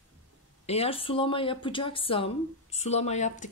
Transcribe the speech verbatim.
Eğer sulama yapacaksam, sulama yaptık